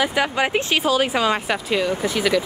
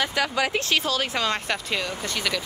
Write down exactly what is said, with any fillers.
stuff, but I think she's holding some of my stuff too because she's a good